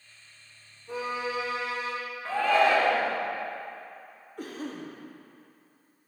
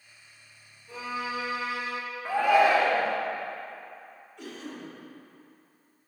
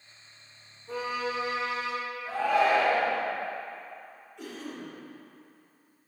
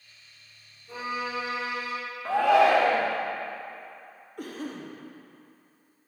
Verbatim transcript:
(no speech)